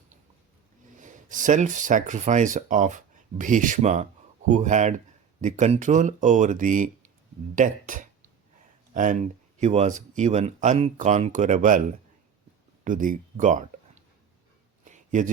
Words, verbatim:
self-sacrifice of Bhishma, who had the control over the death, and he was even unconquerable to the god.